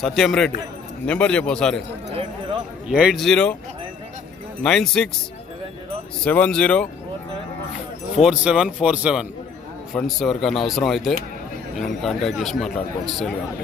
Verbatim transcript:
సత్యం Reddy number చెప్పు ఒకసారి. Eight zero nine six seven zero four seven four seven. Friends ఎవరికైనా అవసరం అయితే నేను కాంటాక్ట్ చేసి మాట్లాడుకోవచ్చు సేల్ కాబట్టి.